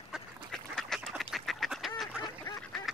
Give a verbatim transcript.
(no speech)